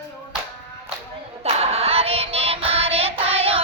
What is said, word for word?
તારે ને મારે થયો